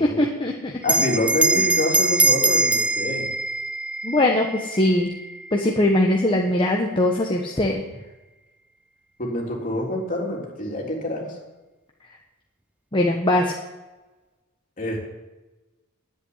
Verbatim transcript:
Así lo tecnificados son nosotros, no usted. Bueno, pues sí, pues sí, pero imagínese las miradas y todos hacia usted. Pues me tocó contarme, porque ya que caras. Bueno, vas. Eh,